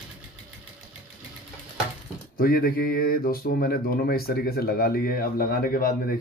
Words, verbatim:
तो ये देखिए ये दोस्तों मैंने दोनों में इस तरीके से लगा लिए। अब लगाने के बाद में देखिए